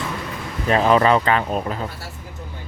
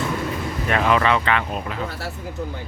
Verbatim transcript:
อย่าเอาราวกลางออกแล้วครับ